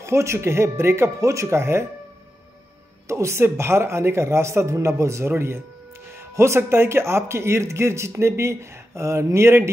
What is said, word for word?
हो चुके हैं, ब्रेकअप हो चुका है, तो उससे बाहर आने का रास्ता ढूंढना बहुत ज़रूरी है। हो सकता है कि आपके इर्द गिर्द जितने भी नियर एंड